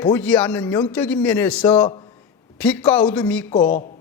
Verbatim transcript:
보지 않는 영적인 면에서 빛과 어둠이 있고